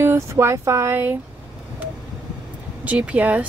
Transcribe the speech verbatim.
Bluetooth, Wi-Fi, G P S.